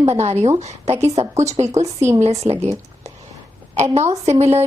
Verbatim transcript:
बना रही हूँ ताकि सब कुछ बिल्कुल सीमलेस लगे। And now similar